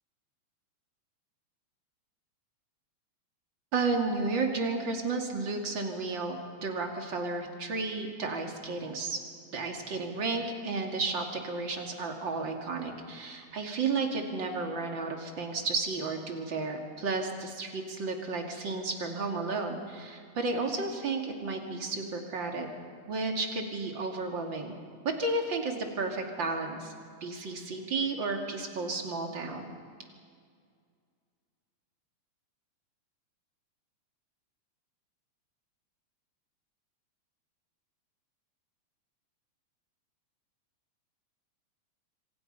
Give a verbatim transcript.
Uh, New York during Christmas looks unreal. The Rockefeller tree, the ice skating, s- the ice skating rink, and the shop decorations are all iconic. I feel like you'd never run out of things to see or do there. Plus, the streets look like scenes from Home Alone. But I also think it might be super crowded, which could be overwhelming. What do you think is the perfect balance? Busy city or peaceful small town?